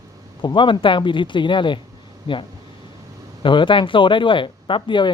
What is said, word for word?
ผมว่ามันแซง บี ที ซี แน่เลยเนี่ยเดี๋ยวแซงโซได้ด้วยแป๊บเดียว